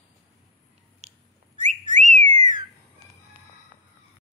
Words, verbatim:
(no speech)